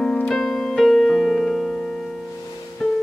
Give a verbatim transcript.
(no speech)